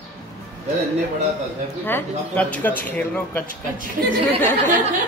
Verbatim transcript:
कच कच खेल रहा हूँ, कच कच।